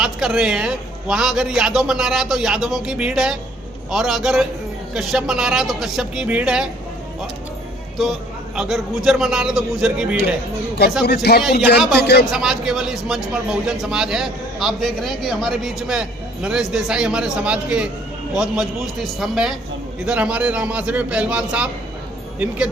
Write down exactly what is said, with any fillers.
बात कर रहे हैं, वहाँ अगर यादव मना रहा तो यादवों की भीड़ है, और अगर कश्यप मना रहा तो कश्यप की भीड़ है, तो अगर गुजर मना रहा तो गुजर की भीड़ है। ऐसा कुछ नहीं है। यहाँ बहुजन समाज केवल इस मंच पर बहुजन समाज है। आप देख रहे हैं कि हमारे बीच में नरेश देसाई हमारे समाज के बहुत मजबूत स्तंभ हैं। इधर हमारे रामाश्रय पहलवान साहब, इनके